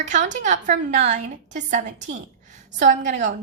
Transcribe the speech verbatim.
We're counting up from nine to seventeen. So I'm going to go